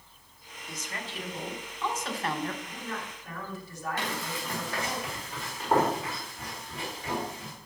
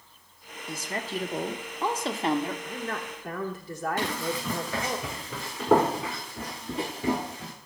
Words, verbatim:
Disreputable also found their... Not found desirable.